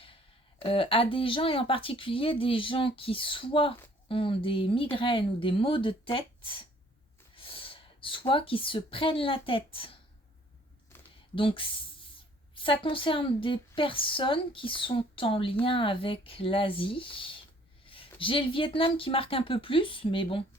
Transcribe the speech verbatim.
Euh, à des gens, et en particulier des gens qui soit ont des migraines ou des maux de tête, soit qui se prennent la tête. Donc, ça concerne des personnes qui sont en lien avec l'Asie. J'ai le Vietnam qui marque un peu plus, mais bon,